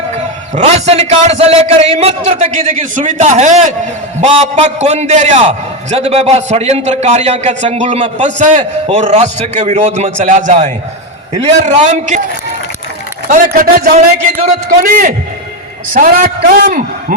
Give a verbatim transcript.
Ration card से लेकर इमत्र तक की जगह सुविधा है, बापा कौन दे रहा जब बाबा षड्यंत्रकारियों के चंगुल में फंसे और राष्ट्र के विरोध में चला जाए। इसलिए राम की अरे कटे जाने की जरूरत को नहीं, सारा काम